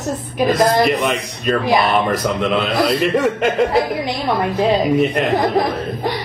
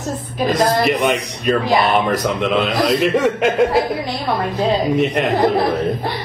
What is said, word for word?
Just get, just get like your mom yeah. or something on it. Like, I have your name on my dick. Yeah.